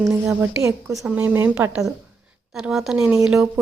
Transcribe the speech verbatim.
ఉంది కాబట్టి ఎక్కువ సమయం ఏం పట్టదు. తర్వాత నేను ఈలోపు